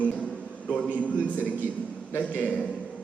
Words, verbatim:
โดยมีพืชเศรษฐกิจได้แก่